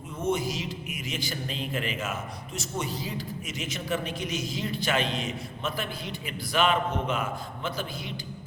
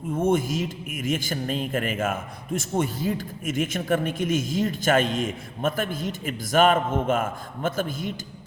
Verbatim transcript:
वो heat reaction नहीं करेगा। तो इसको हीट रिएक्शन करने के लिए हीट चाहिए, मतलब हीट एब्जॉर्ब होगा, मतलब हीट